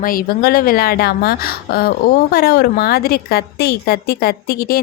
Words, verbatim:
இவங்களும் விளையாடாமல் ஓவராக ஒரு மாதிரி கத்தி கத்தி கத்திக்கிட்டே